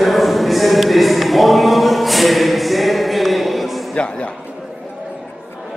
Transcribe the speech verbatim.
Es el testimonio de vencer el egoísmo. Ya, ya.